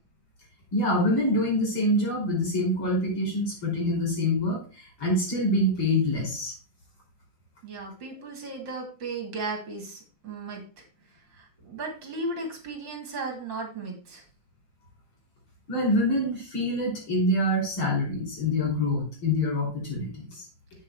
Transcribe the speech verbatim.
Yeah, women doing the same job with the same qualifications, putting in the same work, and still being paid less. Yeah, people say the pay gap is myth, but lived experience are not myths. Well, women feel it in their salaries, in their growth, in their opportunities.